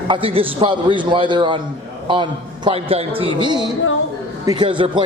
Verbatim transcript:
I think this is probably the reason why they're on, on primetime T V, because they're playing